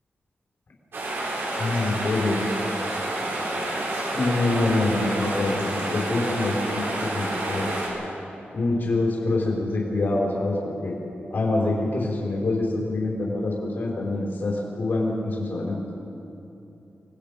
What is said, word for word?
हाँ, वही। Não, depois que muchos procesos de cuidado, ¿sabes? Porque además de que pues es un negocio, estás alimentando a las personas, también estás jugando con su salud.